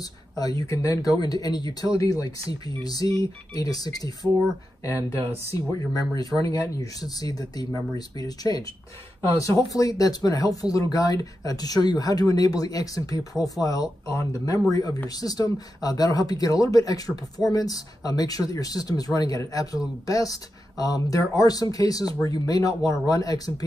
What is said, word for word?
Uh, you can then go into any utility like C P U Z, A D A sixty-four, and uh, see what your memory is running at, and you should see that the memory speed has changed. Uh, so hopefully that's been a helpful little guide uh, to show you how to enable the X M P profile on the memory of your system. Uh, that'll help you get a little bit extra performance, uh, make sure that your system is running at its absolute best. Um, there are some cases where you may not want to run X M P